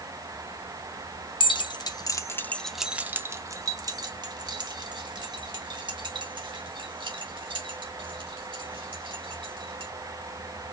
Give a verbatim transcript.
(no speech)